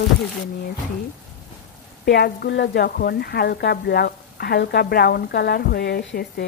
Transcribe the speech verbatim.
ভেজে নিয়েছি। পেঁয়াজগুলো যখন হালকা হালকা ব্রাউন কালার হয়ে এসেছে